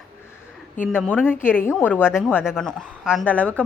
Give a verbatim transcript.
இந்த முருங்கைக்கீரையும் ஒரு வதங்கு வதங்கணும். அந்த அளவுக்கு